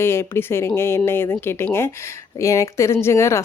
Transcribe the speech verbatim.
எப்படி செய்கிறீங்க என்ன ஏதுன்னு கேட்டீங்க. எனக்கு தெரிஞ்சுங்க